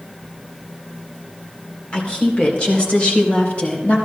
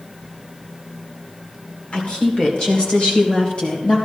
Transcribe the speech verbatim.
I keep it just as she left it. Not